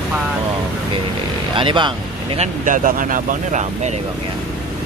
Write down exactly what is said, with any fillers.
Oke. Okay. Ah, ini bang, ini kan dagangan abang ini rame nih bang ya.